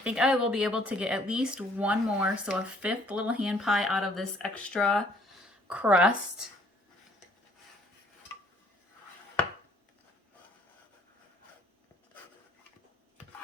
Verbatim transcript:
I think I will be able to get at least one more, so a fifth little hand pie out of this extra crust.